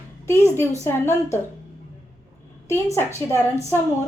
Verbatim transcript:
तीस दिवसानंतर तीन साक्षीदारांसमोर